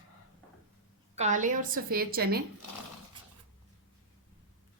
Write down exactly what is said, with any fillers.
काले और सफ़ेद चने,